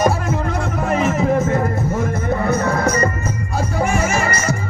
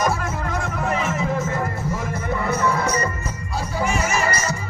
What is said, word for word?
আর মন নাই তোদের ঘরে